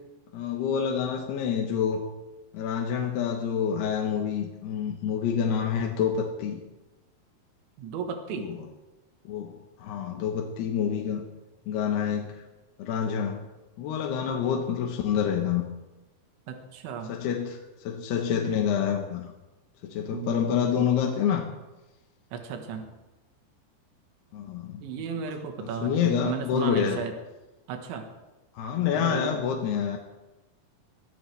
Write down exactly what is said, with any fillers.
अ, वो वाला गाना सुने जो रांझण का जो आया मूवी, मूवी का नाम है दो पत्ती। दो पत्ती। वो वो हाँ, दो पत्ती मूवी का गाना है एक, रांझण। वो वाला गाना बहुत मतलब सुंदर है गाना। अच्छा। सचेत सच सचेत ने गाया है वो गाना। सचेत और परंपरा दोनों गाते हैं ना। अच्छा अच्छा। हाँ, ये मेरे को पता नहीं, सुनिएगा, मतलब मैंने बहुत सुना नहीं बढ़िया है। शायद। अच्छा। हाँ, नया आया, बहुत नया आया।